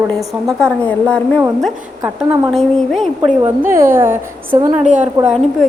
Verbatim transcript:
அவருடைய சொந்தக்காரங்க எல்லாருமே வந்து கட்டண மனைவியவே இப்படி வந்து சிவனடியார் கூட அனுப்பி